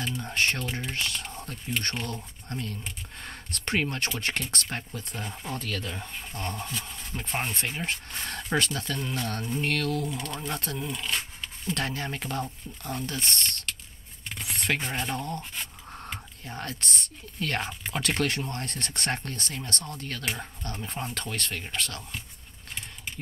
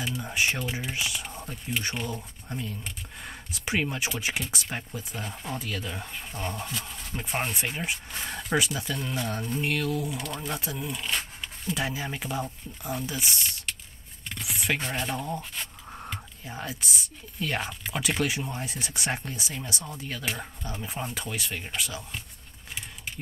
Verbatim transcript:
and shoulders like usual. I mean, it's pretty much what you can expect with uh, all the other uh, McFarlane figures. There's nothing uh, new or nothing dynamic about uh, this figure at all. Yeah, it's yeah, articulation wise, it's exactly the same as all the other uh, McFarlane Toys figures. So